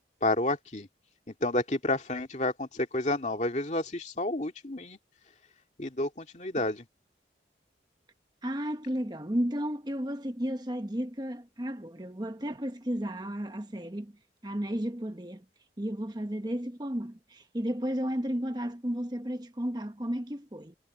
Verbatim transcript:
parou aqui. Então daqui para frente vai acontecer coisa nova. Às vezes eu assisto só o último e, e dou continuidade. Ah, que legal. Então, eu vou seguir a sua dica agora. Eu vou até pesquisar a, a série Anéis de Poder e eu vou fazer desse formato. E depois eu entro em contato com você para te contar como é que foi.